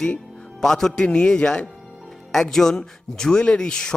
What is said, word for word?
পাথরটি নিয়ে যায় একজন জুয়েলারি